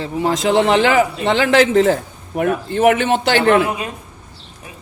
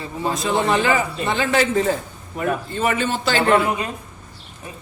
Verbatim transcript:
മാഷാഅല്ലാഹ് നല്ല നല്ല ഉണ്ടായിട്ടുണ്ട് അല്ലേ? ഈ വള്ളി മൊത്തം അതിൻ്റെ